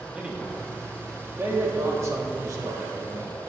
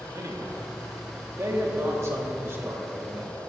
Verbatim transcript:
Any, they have thoughts on your story.